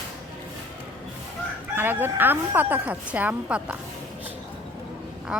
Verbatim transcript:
আর একজন আম পাতা খাচ্ছে, আম পাতা।